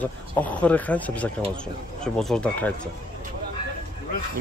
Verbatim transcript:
Oxiri qancha biz kanal uchun? Shu bozordan qaytsa.